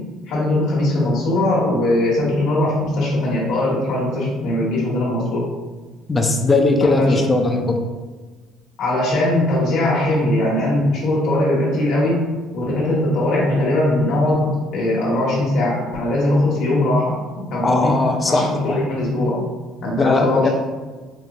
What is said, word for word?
حد يوم الخميس في المنصورة وسبت يوم الأربعاء في مستشفى تانية، فأقرب بيتحول لمستشفى تانية، ما بيجيش عندنا المنصورة. بس ده ليه كده في فمش الشغل عندكم؟ علشان توزيع حمل، يعني أنا شغل الطوارئ بيبقى تقيل قوي، ودكاترة الطوارئ احنا غالبا بنقعد آه، أربعة وعشرين ساعة، أنا لازم آخد في يوم راحة. فاهم قصدي؟ اه ما ينفعش صح. آخد كل صح. يوم الأسبوع، أنا ده بتبقى ده واخدة